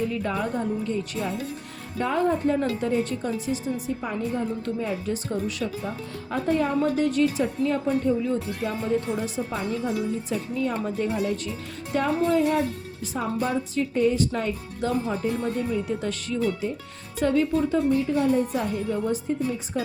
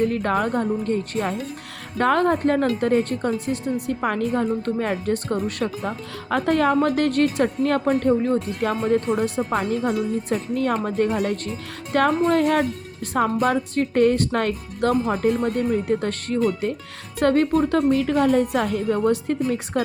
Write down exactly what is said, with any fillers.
डाळ घालून घ्यायची आहे। डाळ घातल्यानंतर याची कन्सिस्टन्सी पाणी घालून तुम्ही ॲडजस्ट करू शकता। आता यामध्ये जी चटणी आपण ठेवली होती त्यामध्ये थोडंसं पाणी घालून ही चटणी यामध्ये घालायची, त्यामुळे ह्या सांबारची टेस्ट ना एकदम हॉटेलमध्ये मिळते तशी होते। चवीपुरतं मीठ घालायचं आहे, व्यवस्थित मिक्स कर